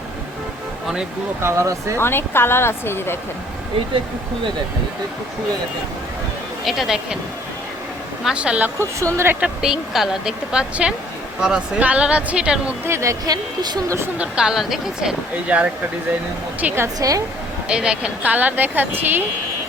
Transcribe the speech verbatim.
অনেকগুলো কালার আছে, অনেক কালার আছে। এই যে দেখেন, এইটা একটু খুলে দেখেন, এটা একটু খুলে দেখেন, এটা দেখেন মাশাআল্লাহ খুব সুন্দর একটা পিঙ্ক কালার দেখতে পাচ্ছেন। কালার আছে, কালার আছে এটার মধ্যে দেখেন কি সুন্দর সুন্দর কালার দেখেছেন। এই যে আরেকটা ডিজাইনের মধ্যে ঠিক আছে, এই দেখেন কালার দেখাচ্ছি,